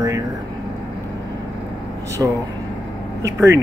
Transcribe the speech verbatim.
So it's pretty neat.